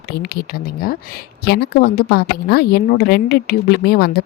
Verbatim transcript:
அப்படின்னு கேட்டிருந்தீங்க. எனக்கு வந்து பார்த்திங்கன்னா என்னோடய ரெண்டு டியூப்லையுமே வந்து